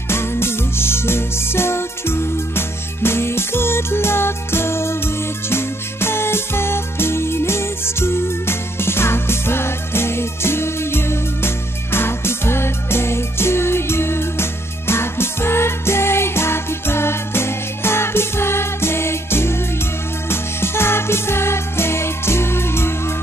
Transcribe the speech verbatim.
and wishes so true. May good luck go with you and happiness too. Happy birthday to you. Happy birthday to you. Happy birthday, happy birthday, happy birthday to you. Happy birthday.